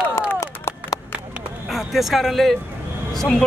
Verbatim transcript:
त्यसकारणले